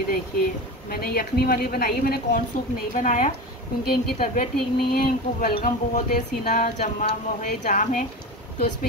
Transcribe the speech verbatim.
देखिए मैंने यखनी वाली बनाई है, मैंने कॉर्न सूप नहीं बनाया क्योंकि इनकी तबीयत ठीक नहीं है, इनको बलगम बहुत है, सीना जमा है, जाम है, तो इस पर